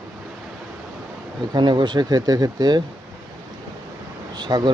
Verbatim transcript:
এখানে বসে খেতে খেতে সাগর